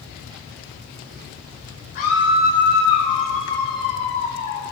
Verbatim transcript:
(no speech)